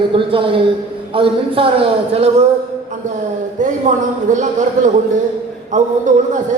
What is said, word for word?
தொழிற்சாலைகள் அது மின்சார செலவு அந்த தேய்மானம் இதெல்லாம் கருத்தில் கொண்டு அவங்க வந்து ஒழுங்காக